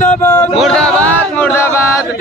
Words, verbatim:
मुर्दाबाद मुर्दाबाद मुर्दाबाद।